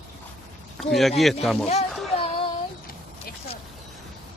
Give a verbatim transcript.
Y aquí estamos.